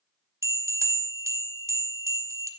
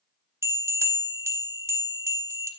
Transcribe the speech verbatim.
(no speech)